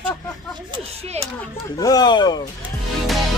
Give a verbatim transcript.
Holy shit. No.